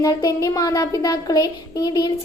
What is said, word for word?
നിങ്ങൾ തന്റെ മാതാപിതാക്കളെ നീതിയിൽ